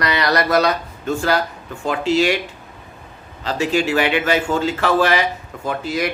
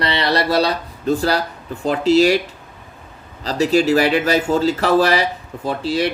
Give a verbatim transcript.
है अलग वाला दूसरा, तो फोर्टी एट, अब देखिए डिवाइडेड बाई फोर लिखा हुआ है, तो फोर्टी एट